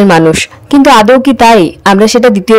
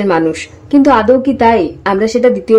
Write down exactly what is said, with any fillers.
মানুষ, কিন্তু আদৌ কি তাই? আমরা সেটা দ্বিতীয়